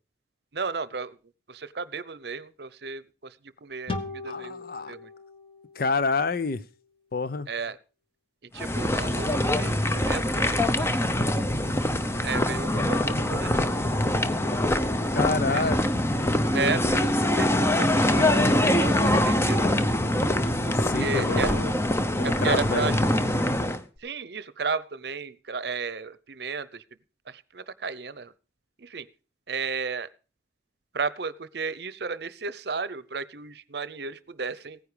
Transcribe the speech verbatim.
Não, não, pra você ficar bêbado mesmo, pra você conseguir comer a comida meio, Ah, meio ruim. carai. Porra. É, e tipo, é muito ruim. É meio bizarro, né? Mas, Caralho. é, Isso, isso tem demais, né? tem sido. Sim, Porque é, é porque era cravo, pra, né? tipo, sim, isso, cravo também, cra- é, pimentas, pi- acho que pimenta caiena, enfim, é, pra, pô- porque isso era necessário para que os marinheiros pudessem